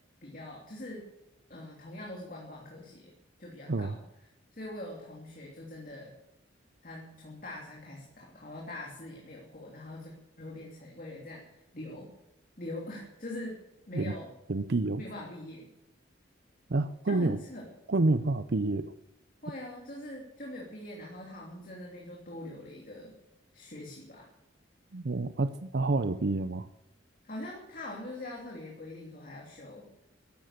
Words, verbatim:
比较就是嗯，同样都是观光科系，就比较嗯，高，所以我有同学就真的他从大三开始考，考到大四也没有过，然后就就变成为了这样留留，就是没延有延毕哦，没有办法毕业，啊，会就没有很扯。会没有办法毕业哦，会哦，就是就没有毕业，然后他好像在那边就多留了一个学期吧。哦，啊，那、后来有毕业吗？好像他好像就是要特别规定说还要修，